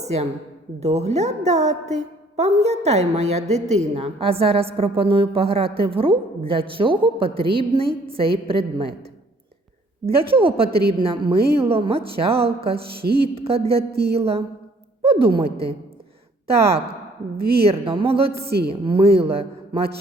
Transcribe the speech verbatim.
доглядати. Пам'ятай, моя дитина. А зараз пропоную пограти в гру, для чого потрібний цей предмет. Для чого потрібна мило, мочалка, щітка для тіла? Подумайте. Так, вірно, молодці, мило, мочалка.